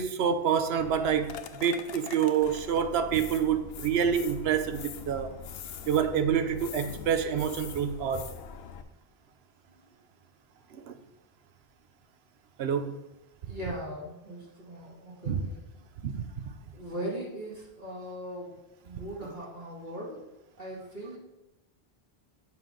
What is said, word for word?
so personal, but I bet if you showed the people would really impressed with the your ability to express emotion through art. Hello. Yeah, it's, uh, okay. Very is a good ha- uh, word. I feel